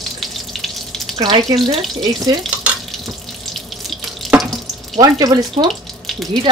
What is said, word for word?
कढ़ाई के अंदर एक से वन टेबल स्पून घी